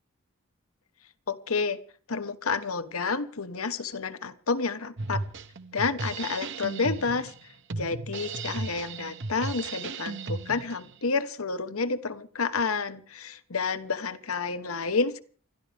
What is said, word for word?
Oke, permukaan logam punya susunan atom yang rapat dan ada elektron bebas. Jadi, cahaya yang datang bisa dipantulkan hampir seluruhnya di permukaan. Dan bahan kain lain